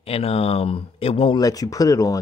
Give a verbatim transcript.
and um, it won't let you put it on